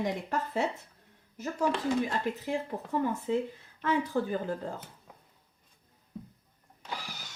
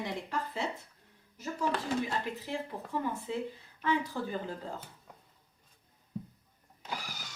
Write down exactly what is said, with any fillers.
Elle est parfaite. Je continue à pétrir pour commencer à introduire le beurre.